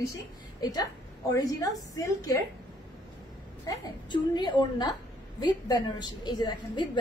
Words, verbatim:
finishing এটা original সিল্কের হ্যাঁ চুনরি ওড়না উইথ বেনারসি এই যে দেখেন উইথ